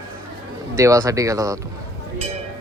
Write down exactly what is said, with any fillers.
देवासाठी केला जातो.